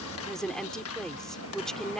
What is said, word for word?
has an empty place which can